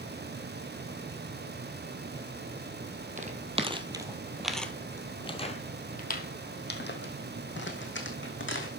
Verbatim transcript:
(no speech)